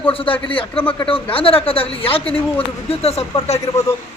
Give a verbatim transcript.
ಗೊಳಿಸೋದಾಗಲಿ, ಅಕ್ರಮ ಕಟ್ಟೆ ಒಂದು ಬ್ಯಾನರ್ ಹಾಕೋದಾಗಲಿ, ಯಾಕೆ ನೀವು ಒಂದು ವಿದ್ಯುತ್ ಸಂಪರ್ಕ ಆಗಿರ್ಬೋದು